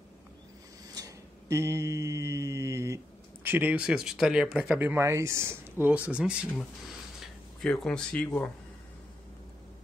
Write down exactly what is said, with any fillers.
E tirei o cesto de talher para caber mais louças em cima. Porque eu consigo, ó,